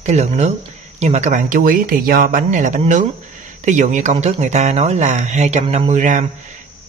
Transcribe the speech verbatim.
cái lượng nước. Nhưng mà các bạn chú ý thì do bánh này là bánh nướng, thí dụ như công thức người ta nói là hai trăm năm mươi gam